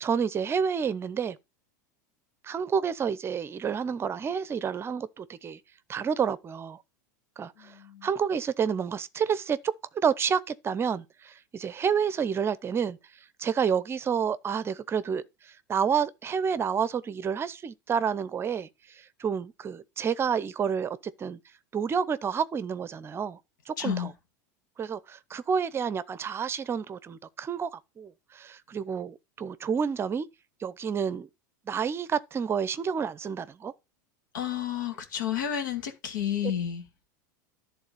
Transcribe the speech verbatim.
저는 이제 해외에 있는데 한국에서 이제 일을 하는 거랑 해외에서 일을 하는 것도 되게 다르더라고요. 그러니까 음. 한국에 있을 때는 뭔가 스트레스에 쪼끔 더 취약했다면 이제 해외에서 일을 할 때는 제가 여기서 '아 내가 그래도 나와 해외에 나와서도 일을 할 수 있다.'라는 거에 좀 그 제가 이거를 어쨌든 노력을 더 하고 있는 거잖아요, 그쵸. 쪼끔 더. 그래서 그거에 대한 약간 자아 실현도 좀 더 큰 것 같고 그리고 또 좋은 점이 여기는 나이 같은 거에 신경을 안 쓴다는 거? 아 그쵸. 해외는 예. 특히.